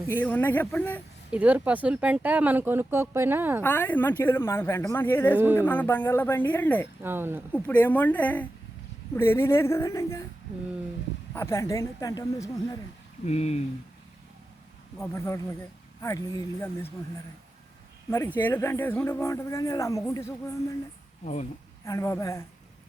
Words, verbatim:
ఏమున్నా చెప్పండి. ఇదివరకు పశువుల పెంట మనం కొనుక్కోకపోయినా మన చేలు మన పెంట మన చేలు వేసుకుంటే మన బంగాళలో పండియండి. అవును. ఇప్పుడు ఏమోండి, ఇప్పుడు ఏదీ లేదు కదండి. ఇంకా ఆ పెంట అయినా పెంట అమ్మేసుకుంటున్నారండి. కొబ్బరి తోటలకి వాటికి ఇల్లుగా అమ్మేసుకుంటున్నారండి. మరి చేలు పెంట వేసుకుంటే బాగుంటుంది కానీ వాళ్ళు అమ్ముకుంటే సుఖం ఉందండి. అవును అండి బాబాయ్.